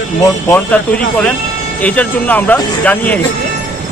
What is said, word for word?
বন্ডটা তৈরি করেন, এইটার জন্য আমরা জানিয়ে এসেছি।